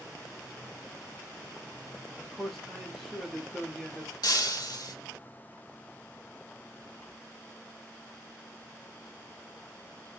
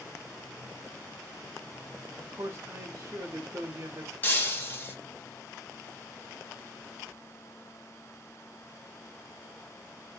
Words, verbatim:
Of course, I surely told you that